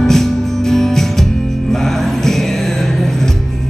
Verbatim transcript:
(no speech)